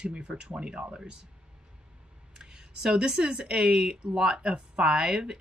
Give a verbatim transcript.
to me for twenty dollars. So this is a lot of five.